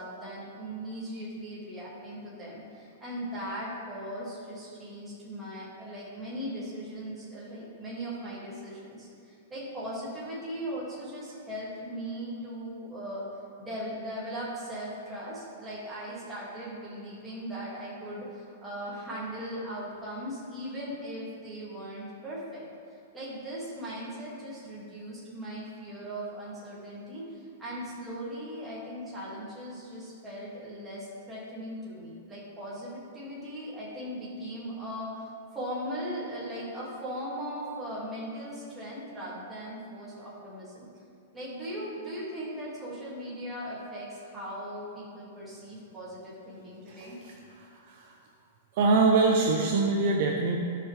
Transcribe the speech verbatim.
than immediately reacting to them. And that pause just changed my like many decisions, uh, like many of my decisions. Like positivity also just helped me to uh, de- develop self trust. Like I started believing that I could uh, handle outcomes even if they weren't perfect. Like this mindset just reduced my fear of uncertainty, and slowly I think challenges just felt less threatening to me. Like positivity, I think became a formal, uh, like a form of uh, mental strength rather than forced optimism. Like, do you do you think that social media affects how people perceive positive thinking today? Uh, well, social media definitely